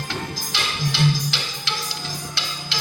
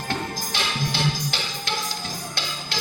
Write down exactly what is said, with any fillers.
(no speech)